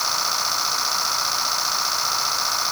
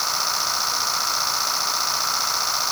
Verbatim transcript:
(no speech)